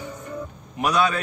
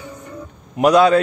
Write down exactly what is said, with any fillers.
मज़ा आ रहा है।